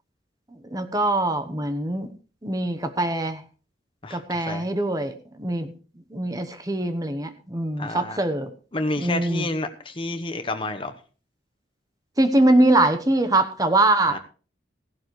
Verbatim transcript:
แล้วก็เหมือนมีกาแฟ อา กาแฟกาแฟ ให้ด้วย มี มีไอศกรีม อะไรเงี้ย อืม อา ซอฟต์เสิร์ฟ มันมีอืแค่ที่ ม น ที่ ที่เอกมัยเหรอ? จริง ๆ มันมีหลายที่ครับ แต่ว่า อา